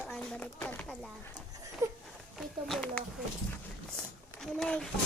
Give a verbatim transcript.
Ang baliktad pala. Ito mo loko. Muna